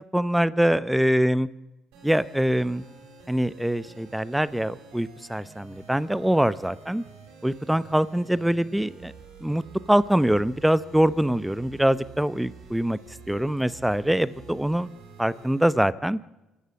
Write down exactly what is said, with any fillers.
konularda, emm, ya, emm, hani, eee, şey derler ya, uyku sersemliği, bende o var zaten. Uykudan kalkınca böyle bir, eee, mutlu kalkamıyorum. Biraz yorgun oluyorum, birazcık daha uyu uyumak istiyorum vs. E, bu da onun farkında zaten.